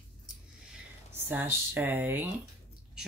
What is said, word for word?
sachet.